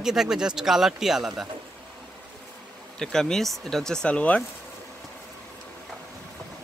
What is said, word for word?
কি থাকবে জাস্ট কালারটি আলাদা। এটা কামিজ, এটা হচ্ছে সালোয়ার।